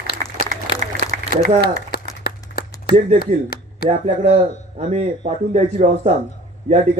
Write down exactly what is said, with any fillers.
त्याचा चेक देखील हे आपल्याकडं आम्ही पाठवून द्यायची व्यवस्था या ठिकाणी